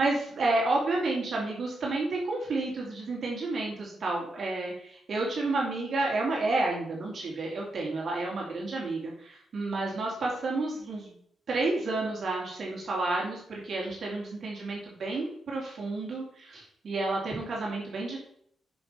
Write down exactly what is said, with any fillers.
Mas, eh, obviamente, amigos também têm conflitos e desentendimentos, tal. Eh, eu tive uma amiga é uma é ainda, não tive, eu tenho, ela é uma grande amiga, mas nós passamos uns três anos, acho, sem nos falarmos, porque a gente teve um desentendimento bem profundo, e ela teve um casamento bem